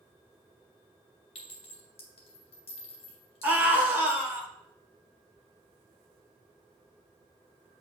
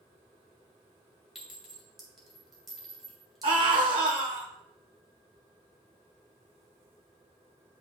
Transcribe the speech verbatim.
(no speech)